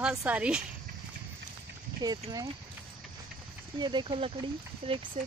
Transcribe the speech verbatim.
बहुत सारी खेत में। ये देखो लकड़ी रिक्शे